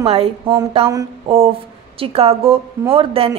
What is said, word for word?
my hometown of Chicago more than